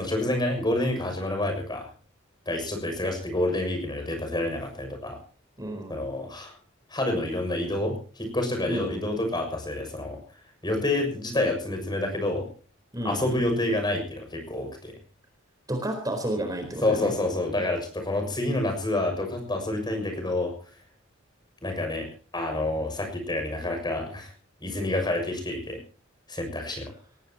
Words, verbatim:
直前がねゴールデンウィーク始まる前とかがちょっと忙しくてゴールデンウィークの予定立てられなかったりとか、うん、その春のいろんな移動引っ越しとか移動、うん、移動とかあったせいでその予定自体は詰め詰めだけど、うん、遊ぶ予定がないっていうのが結構多くてドカッと遊ぶがないってことね。そうそうそうそうだからちょっとこの次の夏はドカッと遊びたいんだけどなんかねあのさっき言ったようになかなか泉が枯れてきていて選択肢の